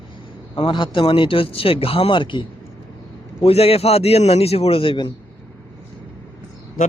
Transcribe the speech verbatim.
আমার হাতে মানে এটা হচ্ছে ঘাম আর কি। ওই জায়গায় ফা দিয়ে না নিচে পড়ে যাবেন।